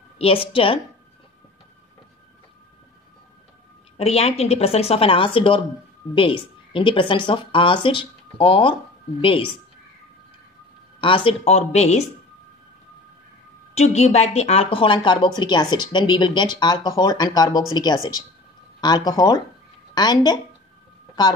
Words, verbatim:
ester react in the presence of an acid or base. In the presence of acid or base. Acid or base to give back the alcohol and carboxylic acid. Then we will get alcohol and carboxylic acid. Alcohol and